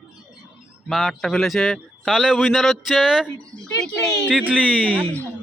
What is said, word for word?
মা আটটা ফেলেছে, তাহলে উইনার হচ্ছে তিতলি।